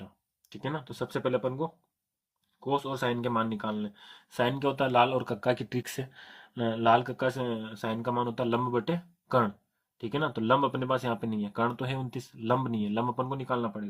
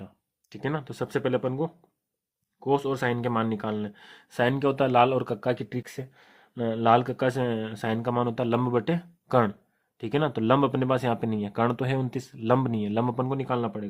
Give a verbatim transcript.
ठीक है ना। तो सबसे पहले अपन को कोस और साइन के मान निकालने। साइन क्या होता है, लाल और कक्का की ट्रिक से, लाल कक्का से साइन का मान होता है लंब बटे कर्ण, ठीक है ना। तो लंब अपने पास यहाँ पे नहीं है, कर्ण तो है उनतीस, लंब नहीं है, लंब अपन को निकालना पड़ेगा।